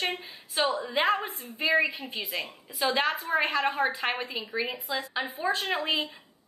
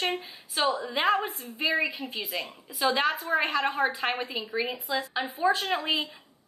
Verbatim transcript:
So that was very confusing. So that's where I had a hard time with the ingredients list. Unfortunately,